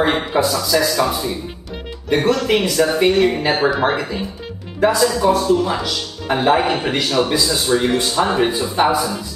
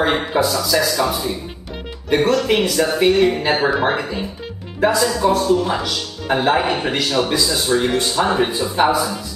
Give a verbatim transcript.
because success comes to you. The good thing is that failure in network marketing doesn't cost too much. Unlike in traditional business where you lose hundreds of thousands,